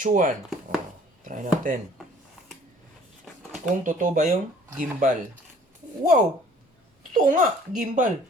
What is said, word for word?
Chuan. Oh, try natin. Kung totoo ba yung gimbal. Wow! Totoo nga, gimbal.